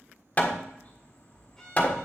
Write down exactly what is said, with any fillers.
(no speech)